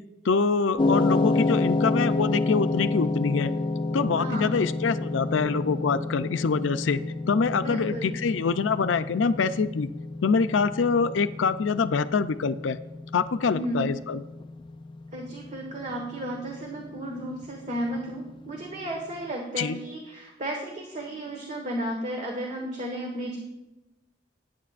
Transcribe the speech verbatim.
तो और लोगों की जो इनकम है वो देखिए उतनी की उतनी है। तो बहुत ही हाँ, ज़्यादा स्ट्रेस हो जाता है लोगों को आजकल इस वजह से। तो हमें अगर ठीक से योजना बनाएँगे ना पैसे की, तो मेरे ख़्याल से वो एक काफ़ी ज़्यादा बेहतर विकल्प है। आपको क्या लगता है इस हुँ। पर? अ, जी, बिल्कुल, आपकी बातों से मैं पूर्ण रूप से सहमत हूँ। मुझे भी ऐसा ही लगता है जी। कि पैसे की सही योजना बनाकर अगर हम चलें अपने